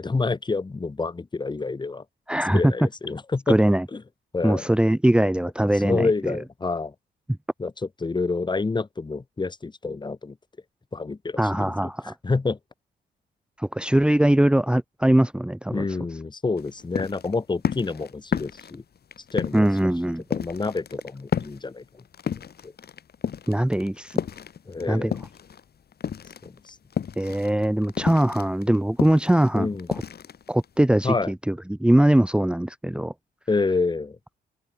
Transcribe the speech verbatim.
玉焼きはもうバーミキュラ以外では作れないですよ。作れない。もうそれ以外では食べれないという。はい。ちょっといろいろラインナップも増やしていきたいなと思ってて、バーミキュラシリーズ。はははそうか、種類がいろいろありますもんね、多分そうです。うん、そうですね。なんかもっと大きいのも欲しいですし、ちっちゃいのも欲しいし、だからまあ鍋とかもいいんじゃないかなと思って。鍋いいっす。えー、鍋も。そうですね。えー、でもチャーハン、でも僕もチャーハン、うん、こ凝ってた時期っていうか、はい、今でもそうなんですけど、えー、